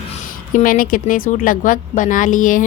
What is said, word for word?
कि मैंने कितने सूट लगभग बना लिए हैं।